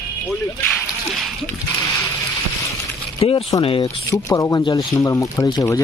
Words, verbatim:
તેરસો ને એક સુપર ઓગણચાલીસ નંબર મગફળી છે.